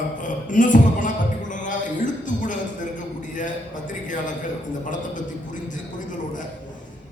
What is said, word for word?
இன்னும் சொல்ல போனால் பர்டிகுலராக எழுத்து ஊடகத்தில் இருக்கக்கூடிய பத்திரிகையாளர்கள் இந்த படத்தை பற்றி புரிஞ்சு புரிதலோட